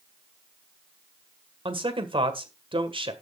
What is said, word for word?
On second thoughts, don't shout.